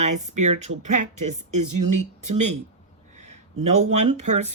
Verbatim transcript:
My spiritual practice is unique to me. No one person